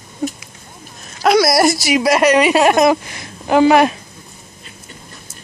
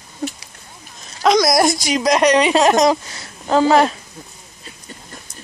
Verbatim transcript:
I'm mad at you, baby. I'm mad.